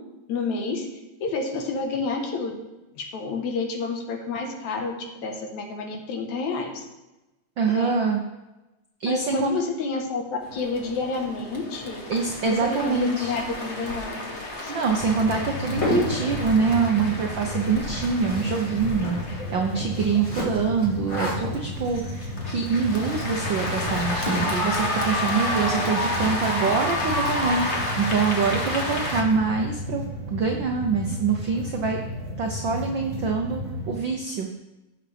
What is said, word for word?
no mês e ver se você vai ganhar aquilo. Tipo, um bilhete, vamos supor que o mais caro, tipo, dessas Mega Mania é trinta reais, né? Aham. Mas Isso, como você tem acesso àquilo diariamente, isso, você vai ver trinta exatamente. reais ganhando. Não, sem contar que é tudo intuitivo, né? É uma interface bonitinha, é um joguinho, é um tigrinho pulando, é tudo tipo que induz você a prestar atenção. E você fica pensando, meu Deus, eu perdi tanto agora que eu vou ganhar. Então agora que eu vou colocar mais pra eu ganhar, mas no fim você vai estar só alimentando o vício.